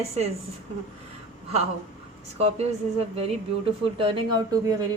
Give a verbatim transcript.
This is wow, Scorpios, this is a very beautiful, turning out to be a very